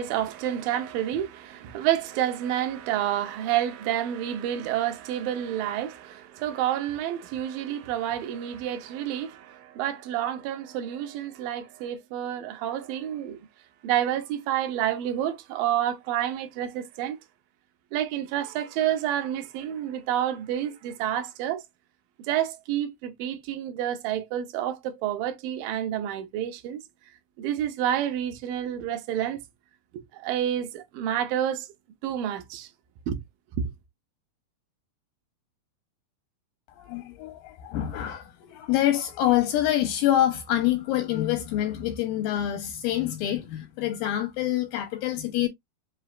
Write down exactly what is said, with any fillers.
is often temporary, which does not uh, help them rebuild a stable lives. So governments usually provide immediate relief, but long-term solutions like safer housing, diversified livelihood, or climate-resistant like infrastructures are missing. Without these disasters just keep repeating the cycles of the poverty and the migrations. This is why regional resilience is matters too much. There's also the issue of unequal investment within the same state. For example, capital cities